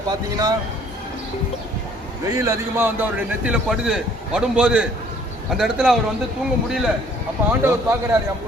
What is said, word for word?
பார்த்தீங்கன்னா வெயில் அதிகமாக வந்து அவருடைய நெத்தியில் படுது படும்போது அந்த இடத்துல அவர் வந்து தூங்க முடியல. அப்போ ஆண்டவர் பார்க்குறாரு,